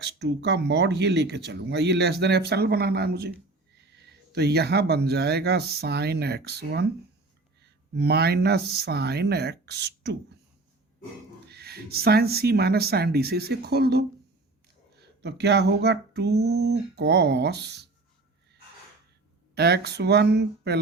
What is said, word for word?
x to का mod ये लेके चलूँगा, ये लेस देन एप्सिलॉन बनाना है मुझे, तो यहाँ बन जाएगा sine x one minus sine x to, sign C minus sign D से इसे खोल दो, तो क्या होगा टू कॉस एक्स वन